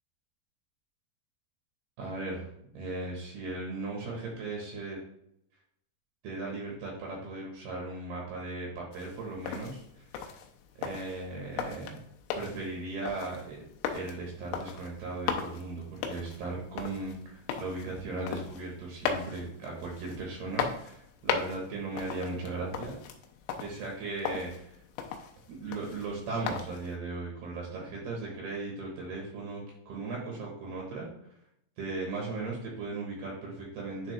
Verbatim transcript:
A ver, eh, si el no usar G P S te da libertad para poder usar un mapa de papel, por lo menos, eh, preferiría el de estar desconectado de todo el mundo, porque estar con la ubicación al descubierto siempre a cualquier persona, la verdad que no me haría mucha gracia, pese a que lo, lo estamos a día de hoy, con las tarjetas de crédito, el teléfono, con una cosa o con otra, te, más o menos te pueden ubicar perfectamente